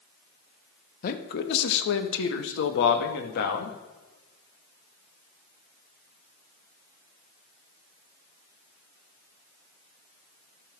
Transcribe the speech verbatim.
Thank goodness, exclaimed Teeter, still bobbing and bowing.